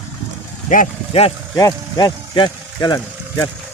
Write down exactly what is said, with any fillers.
Gel, gel, gel, gel, gel, gel anne, gel.